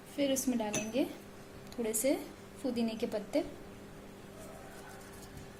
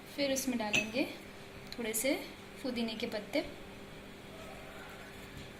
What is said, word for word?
फिर उसमें डालेंगे थोड़े से पुदीने के पत्ते,